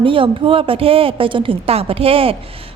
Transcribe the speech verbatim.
นิยมทั่วประเทศไปจนถึงต่างประเทศ